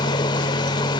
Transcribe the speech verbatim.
(no speech)